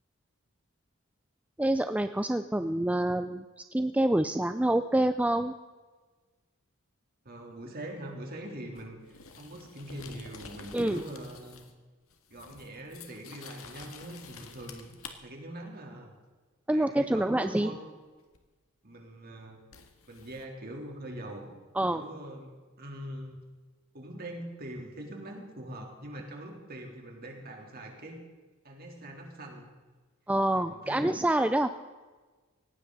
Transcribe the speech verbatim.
Ê, dạo này có sản phẩm uh, skincare buổi sáng nào ok không? Ờ, buổi sáng hả? Buổi sáng thì mình không có skincare nhiều, mình Ừ. kiểu ờ, gọn nhẹ tiện đi làm nhanh á, thì mình thường xài kem chống nắng à. Em mua Bạn kem thì chống chọn nắng loại gì? Blush-On. Mình ờ, mình da kiểu hơi dầu, Ờ. kiểu ờ, ừm, cũng đang tìm kem chống nắng phù hợp, nhưng mà trong lúc tìm thì mình đang tạm xài cái Anessa nắp xanh. Ờ. Bạn Cái thấy Anessa đấy đó.